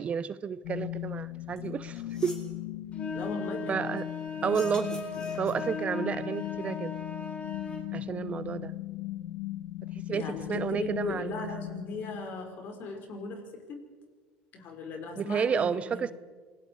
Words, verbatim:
يعني انا شفته بيتكلم كده مع سعد يقول لا والله ف... اه والله فهو اصلا كان عامل لها اغاني كتيره كده عشان الموضوع ده، فتحسي بقيتي يعني تسمعي الاغنيه كده تفتكري مع ال... كلها عشان هي خلاص ما بقتش موجودة فسكتت؟ لا حول الله، ده اسمعها متهيألي اه مش تاني. فاكره